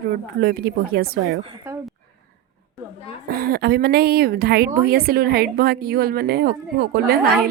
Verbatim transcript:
ৰ'দ লৈ পিনি বহি আছোঁ আৰু আমি মানে এই ঢাৰিত বহি আছিলোঁ ঢাৰিত বহা কি হ'ল মানে সকলোৱে হাঁহি